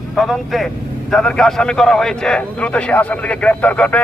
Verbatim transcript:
তদন্তে যাদেরকে আসামি করা হয়েছে দ্রুত সে আসামিদেরকে গ্রেফতার করবে।